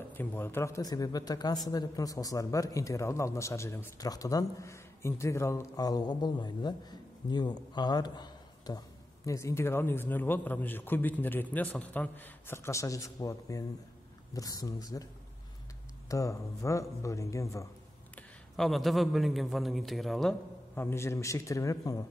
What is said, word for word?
ким болады? Тұрақты, себебі t кассада деп тұрмыз, осылар бар, интегралды алдына шығарып жібереміз. Тұрақтыдан интеграл алуға болмайды, да? New r да. Негізі интеграл негізі нөл болады, бірақ мына көп бетіндер ретінде, сондықтан сыртқа шығарып жіберсек болады. Мен дұрыс түсініңіздер. dv бөлінген v. Ал мына dv бөлінген v-ның интегралы, мына жеріме шектер беріппін ғой.